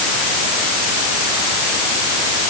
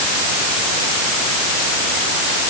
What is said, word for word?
(no speech)